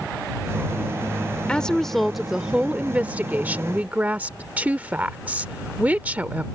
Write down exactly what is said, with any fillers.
As a result of the whole investigation, we grasped two facts, which, however,